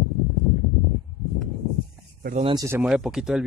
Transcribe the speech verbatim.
Perdonen si se mueve poquito el